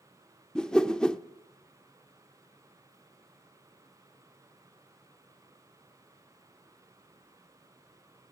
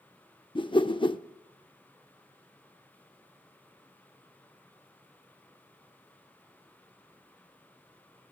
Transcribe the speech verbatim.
(no speech)